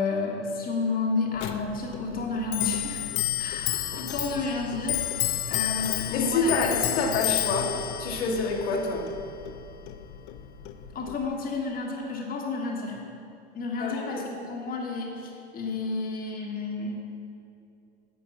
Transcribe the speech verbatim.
Euh, si on demandait à mentir, autant ne rien dire. Autant ne rien dire. Euh, Et si t'as, si t'as pas le choix, tu choisirais quoi, toi? Entre mentir et ne rien dire, je pense ne rien dire. Ne rien dire parce que pour moi, les, les